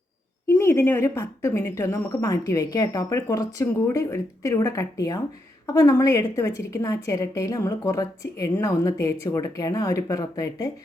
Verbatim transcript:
ഇനി ഇതിനെ ഒരു പത്ത് മിനിറ്റ് ഒന്ന് നമുക്ക് മാറ്റി വയ്ക്കാം കേട്ടോ. അപ്പോൾ കുറച്ചും കൂടി ഒത്തിരി കൂടെ കട്ട് ചെയ്യാം. അപ്പോൾ നമ്മൾ എടുത്ത് വെച്ചിരിക്കുന്ന ആ ചിരട്ടയിൽ നമ്മൾ കുറച്ച് എണ്ണ ഒന്ന് തേച്ച് കൊടുക്കുകയാണ് ആ ഒരു പുറത്തായിട്ട്.